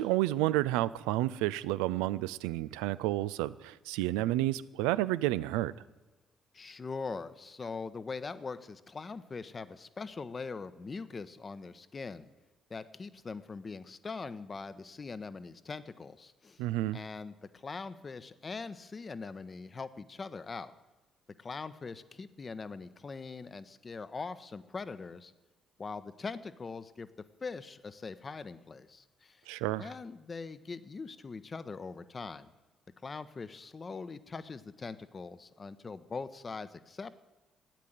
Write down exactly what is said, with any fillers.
Always wondered how clownfish live among the stinging tentacles of sea anemones without ever getting hurt. Sure. So the way that works is clownfish have a special layer of mucus on their skin that keeps them from being stung by the sea anemone's tentacles. Hmm. And the clownfish and sea anemone help each other out. The clownfish keep the anemone clean and scare off some predators, while the tentacles give the fish a safe hiding place. Sure. And they get used to each other over time. The clownfish slowly touches the tentacles until both sides accept